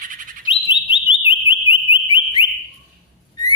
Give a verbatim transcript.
(no speech)